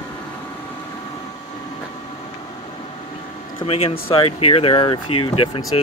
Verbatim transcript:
Coming inside here, there are a few differences.